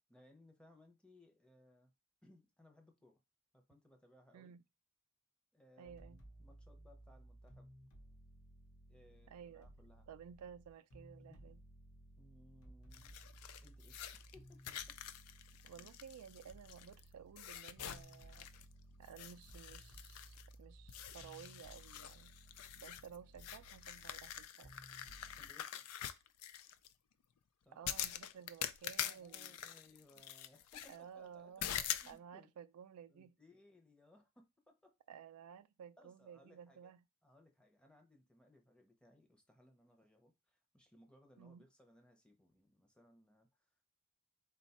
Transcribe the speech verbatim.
لان فاهم انت. آه، انا بحب الكوره، فكنت بتابعها قوي. امم. ايوه، ايوه. آه، ماتشات بقى بتاع المنتخب، آه، تابعها ايوه. كلها. طب انت زملكاوي ولا اهلاوي؟ مم، انت ايه؟ والله يعني انا ما اقدرش اقول ان انا أنا مش مش مش كروية قوي يعني. بس لو شجعت هشجع الاهلي بصراحة. بحب جدا. اه، صح. انت فاكر زملكاوي؟ ايوه. اه، انا عارفة الجملة دي. اديني اه. انا عارفة بس الجملة اقول دي لك بس حاجه، بقى. اقول لك حاجه انا عندي انتماء للفريق بتاعي، واستحاله ان انا اغيره. مش لمجرد ان هو مم. بيخسر ان انا هسيبه، يعني مثلا